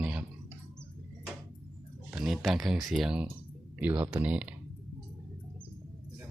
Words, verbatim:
นี่ครับตอนนี้ตั้งเครื่องเสียงอยู่ครับตัวนี้